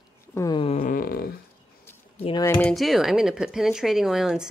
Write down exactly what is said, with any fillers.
Hmm. You know what I'm going to do? I'm going to put penetrating oil and